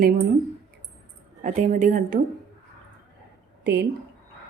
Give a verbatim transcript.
नाही म्हणून आता यामध्ये घालतो तेल.